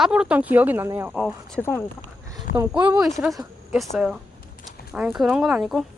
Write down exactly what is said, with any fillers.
까불었던 기억이 나네요. 어 죄송합니다. 너무 꼴 보기 싫어서겠어요. 아니 그런 건 아니고